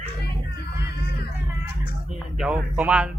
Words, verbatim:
เดี๋ยวประมาณ